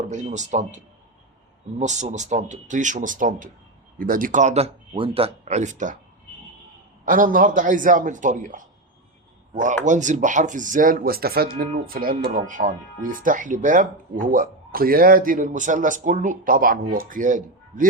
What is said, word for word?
أربعين ونستنطق، النص ونستنطق، طيش ونستنطق. يبقى دي قاعدة وانت عرفتها. انا النهارده عايز اعمل طريقة وانزل بحرف الزال واستفاد منه في العلم الروحاني ويفتح لي باب، وهو قيادي للمثلث كله. طبعا هو قيادي. ليه؟